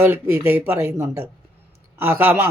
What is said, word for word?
ഭഗവത്ഗീതയിൽ പറയുന്നുണ്ട്. അഹമ